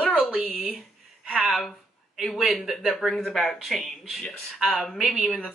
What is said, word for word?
literally have a wind that brings about change. Yes. Um, maybe even the